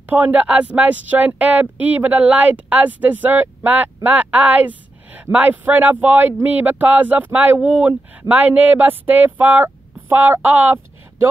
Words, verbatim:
Thunder as my strength ebb, even the light as desert my, my eyes. My friend avoid me because of my wound. My neighbor stay far, far off.